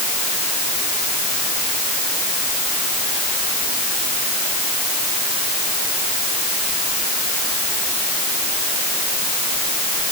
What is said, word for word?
(no speech)